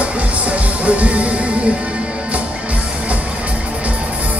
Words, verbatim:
Set free.